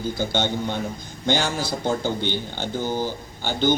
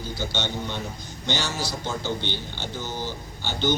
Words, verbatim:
kakanin mana. Mayam na sa Porto Bay, ado ado